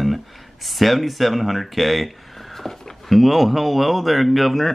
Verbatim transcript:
seventy-seven hundred K. Well, hello there, Governor.